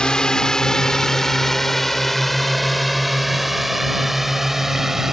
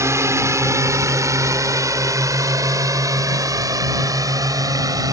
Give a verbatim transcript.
(no speech)